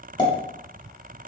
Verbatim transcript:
(no speech)